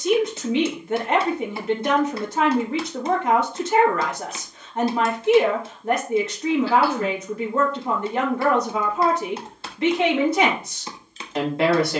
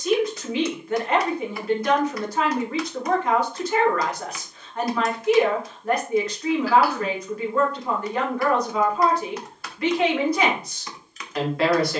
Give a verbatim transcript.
It seemed to me that everything had been done from the time we reached the workhouse to terrorize us, and my fear lest the extreme of outrage would be worked upon the young girls of our party became intense. Embarrassing